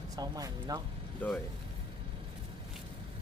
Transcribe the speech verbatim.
เสาใหม่เนาะโดย